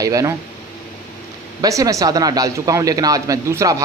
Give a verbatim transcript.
भाई बहनों, वैसे मैं साधना डाल चुका हूँ, लेकिन आज मैं दूसरा भाग